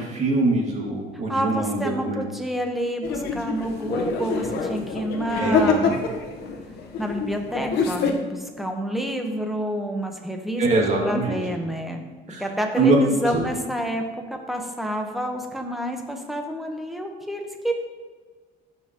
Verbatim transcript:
filmes ou, ou de Ah, uma você não podia ali buscar no Google, você tinha que ir na, na biblioteca, buscar um livro, umas revistas para ver, Exatamente. né? Porque até a Quando televisão nessa época passava, os canais passavam ali o que eles queriam.